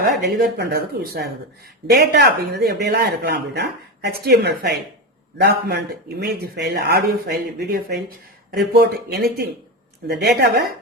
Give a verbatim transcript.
Deliver பண்றதுக்கு use ஆகுது. Data அப்படிங்கிறது எப்படியெல்லாம் இருக்கலாம் அப்படின்னா H T M L file, document, image file, audio file, video file, report, anything. இந்த டேட்டாவை